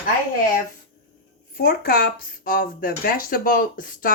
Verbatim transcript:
I have four cups of the vegetable stock